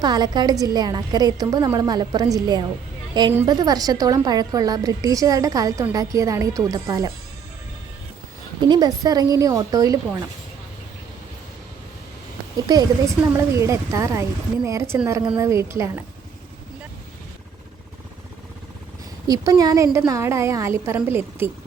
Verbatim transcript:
പാലക്കാട് ജില്ലയാണ്. അക്കരെ എത്തുമ്പോൾ നമ്മൾ മലപ്പുറം ജില്ലയാവും. എൺപത് വർഷത്തോളം പഴക്കമുള്ള ബ്രിട്ടീഷുകാരുടെ കാലത്തുണ്ടാക്കിയതാണ് ഈ തൂതപ്പാലം. ഇനി ബസ് ഇറങ്ങി ഇനി ഓട്ടോയിൽ പോകണം. ഇപ്പോൾ ഏകദേശം നമ്മൾ വീട് എത്താറായി. ഇനി നേരെ ചെന്നിറങ്ങുന്നത് വീട്ടിലാണ്. ഇപ്പം ഞാൻ എൻ്റെ നാടായ ആലിപ്പറമ്പിലെത്തി.